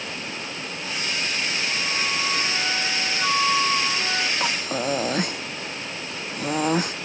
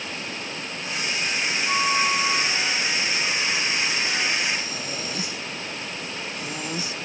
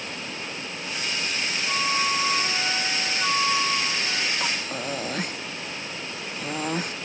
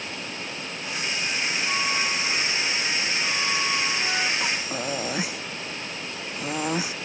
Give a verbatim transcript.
Uh, uh.